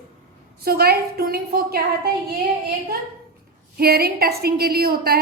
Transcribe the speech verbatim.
So guys, tuning फोक क्या होता है? ये एक हेयरिंग टेस्टिंग के लिए होता है।